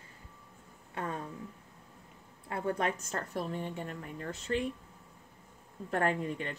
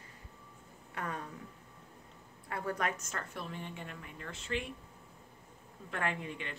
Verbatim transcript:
Um, I would like to start filming again in my nursery, but I need to get a